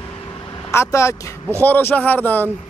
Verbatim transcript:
Atak Buxoro shaharidan